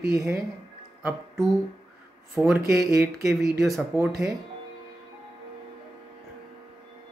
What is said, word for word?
भी है, up to four के एट के वीडियो सपोर्ट है।